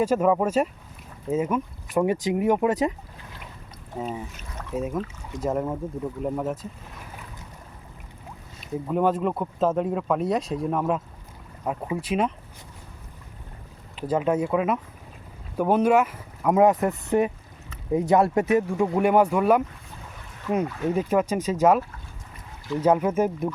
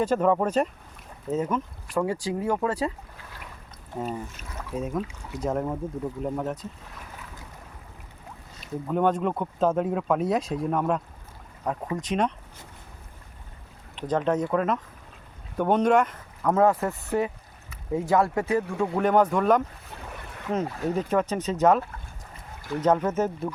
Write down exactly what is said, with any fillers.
গেছে, ধরা পড়েছে। এই দেখুন সঙ্গে চিংড়িও পড়েছে। হ্যাঁ এই দেখুন এই জালের মধ্যে দুটো গুলের মাছ আছে। এই গুলে মাছগুলো খুব তাড়াতাড়ি করে পালিয়ে যায়, সেই জন্য আমরা আর খুলছি না। তো জালটা ইয়ে করে নাও। তো বন্ধুরা আমরা শেষে এই জাল পেতে দুটো গুলে মাছ ধরলাম। হুম এই দেখতে পাচ্ছেন সেই জাল, এই জাল পেতে দুটো